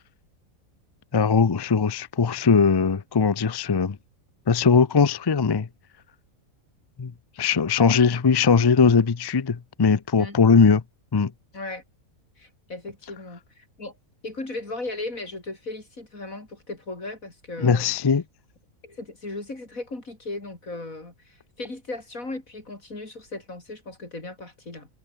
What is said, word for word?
à re- se re- pour se, comment dire, se, à se reconstruire, mais ch- changer, oui, changer nos habitudes, mais pour, pour le mieux. Mm. Ouais, effectivement. Bon, écoute, je vais devoir y aller, mais je te félicite vraiment pour tes progrès parce que Merci. c'est- c'est- je sais que c'est très compliqué. Donc, euh, félicitations et puis continue sur cette lancée. Je pense que tu es bien parti là.